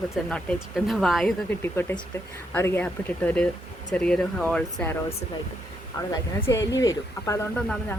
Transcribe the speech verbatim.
ചെന്നോട്ടെ വെച്ചിട്ട് എന്താ വായൊക്കെ കിട്ടിക്കോട്ടെ വെച്ചിട്ട് അവർ ഗ്യാപ്പ് ഇട്ടിട്ട് ഒരു ചെറിയൊരു ഹോൾസ് എറോസ് ആയിട്ട് അവിടെ ഇതാക്കി ചെലി വരും. അപ്പോൾ അതുകൊണ്ടൊന്നാണ്